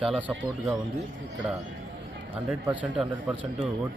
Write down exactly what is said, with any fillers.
చాలా సపోర్ట్గా ఉంది. ఇక్కడ hundred percent hundred percent vote